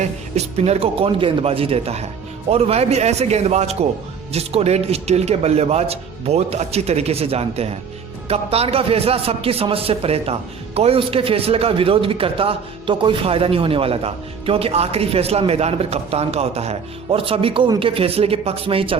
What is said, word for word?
Spinner को कौन गेंदबाजी देता है, और वह भी ऐसे गेंदबाज को जिसको रेड स्टील के बल्लेबाज बहुत अच्छी तरीके से जानते हैं। कप्तान का फैसला सबकी समझ से परे था। कोई उसके फैसले का विरोध भी करता तो कोई फ़ायदा नहीं होने वाला था, क्योंकि आखिरी फैसला मैदान पर कप्तान का होता है और सभी को उनके फैसले के पक्ष में ही चल